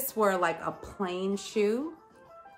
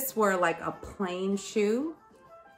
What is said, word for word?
were like a plain shoe.